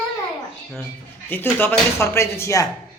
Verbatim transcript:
itu tu apa tadi surprise tu sia.